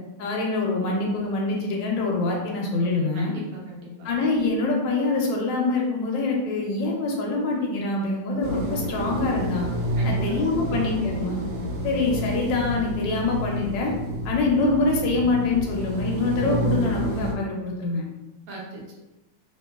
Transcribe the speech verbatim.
சாரிங்கிற ஒரு மன்னிப்புக்கு மன்னிச்சுடுங்கன்ற ஒரு வார்த்தைய நான் சொல்லிடுவேன். கண்டிப்பா, கண்டிப்பா. ஆனா, என்னோட பையன் அத சொல்லாம இருக்கும்போது, எனக்கு ஏன் இவன் சொல்ல மாட்டேங்கிறான் அப்படிங்கும்போது ரொம்ப ஸ்ட்ராங்கா இருந்தான். நான் கண்டிப்பா. தெரியாம பண்ணிட்டேன்ம்மா. சரி, சரிதான் நீ தெரியாம பண்ணிட்ட. ஆனா, இன்னொரு முறை செய்ய மாட்டேன்னு சொல்லுவேன். இன்னொரு தடவ குடுங்க நான் போய் அப்பா கிட்ட குடுத்துருவேன். அச்சச்சோ!